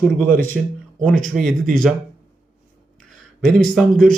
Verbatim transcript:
kurgular için on üç ve yedi diyeceğim. Benim İstanbul görüşüm